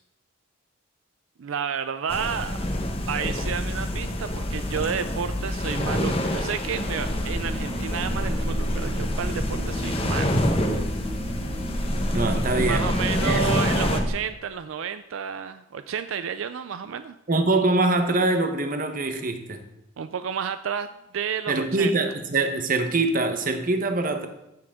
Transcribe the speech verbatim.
La verdad, ahí sí a mí una pista, porque yo de deporte soy malo. Yo sé que mira, en Argentina aman el fútbol, pero yo para el deporte soy malo. No, está bien. Más o menos en los ochenta, en los noventa, ochenta diría yo, ¿no? Más o menos. Un poco más atrás de lo primero que dijiste. Un poco más atrás de los Cerquita, ochenta. cer- cerquita, cerquita para atrás.